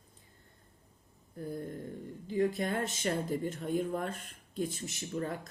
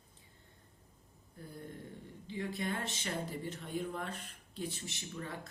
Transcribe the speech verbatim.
Ee, diyor ki her şerde bir hayır var. Geçmişi bırak,